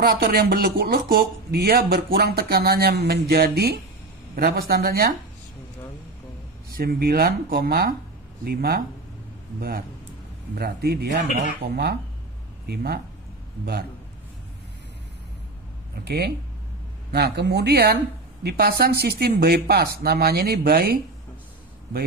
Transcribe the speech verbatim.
Karburator yang berlekuk-lekuk, dia berkurang tekanannya menjadi berapa standarnya? sembilan koma lima bar. Berarti dia nol koma lima bar. Oke. Nah, kemudian dipasang sistem bypass. Namanya ini by